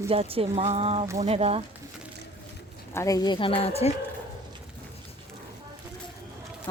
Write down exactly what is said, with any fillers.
যাচ্ছে মা বোনেরা, আর এই এখানে আছে